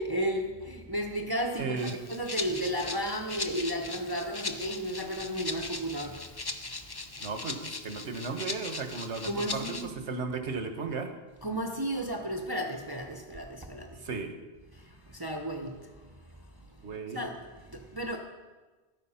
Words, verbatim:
Eh, me explicas sí, eh, cosas de, de la RAM y de la transferencia, no sé qué, y no sacas las funciones del computador. No, pues que no tiene nombre, o sea, como la otra parte, pues es el nombre que yo le ponga. ¿Cómo así? O sea, pero espérate, espérate, espérate, espérate. Sí. O sea, wait. Wait. O sea, pero...